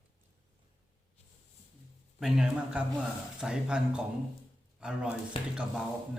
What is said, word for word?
เป็นไงบ้างครับว่าสายพันธุ์ของอร่อยสติกเกอร์เบล